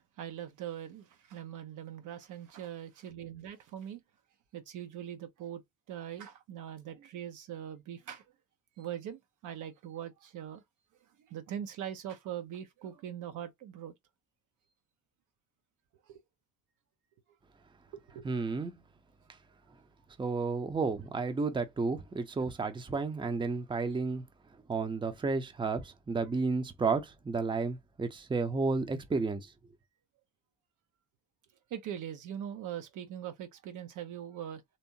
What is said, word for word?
I love the lemon, lemongrass, and ch- chili in that. For me, it's usually the pot uh, uh, that rears uh, beef virgin. I like to watch uh, the thin slice of uh, beef cook in the hot broth. Hmm. So, oh, I do that too. It's so satisfying. And then piling on the fresh herbs, the bean sprouts, the lime. It's a whole experience. It really is. You know, uh, speaking of experience, have you uh,